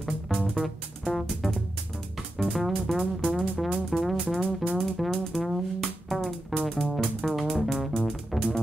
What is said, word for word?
(no speech)